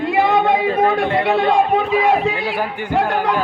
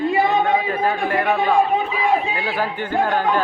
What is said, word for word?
నిన్న సంతీసినారు